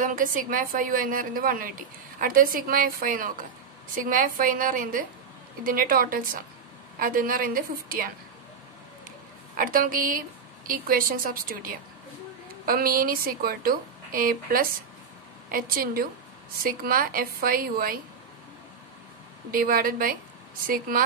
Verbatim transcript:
നമുക്ക് sigma F I U എന്ന് പറയുന്നത് വൺ കിട്ടി. അടുത്തത് സിഗ്മ എഫ് ഐ നോക്കാം. സിഗ്മ എഫ് ഐ എന്ന് പറയുന്നത് ഇതിന്റെ ടോട്ടൽസ് ആണ്. അതെന്ന് പറയുന്നത് ഫിഫ്റ്റി ആണ്. അടുത്ത നമുക്ക് ഈ ഈക്വേഷൻ സബ്സ്റ്റിറ്റ്യൂട്ട് ചെയ്യാം. അപ്പം മീൻ is equal to A plus H into sigma F I U I divided by sigma